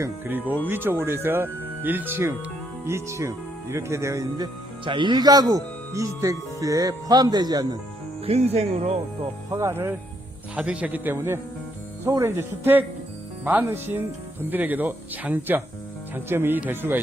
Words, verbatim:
그리고 위쪽으로 해서 일 층, 이 층 이렇게 되어 있는데, 자, 일 가구 이 주택수에 포함되지 않는 근생으로 또 허가를 받으셨기 때문에 서울에 이제 주택 많으신 분들에게도 장점, 장점이 될 수가 있습니다.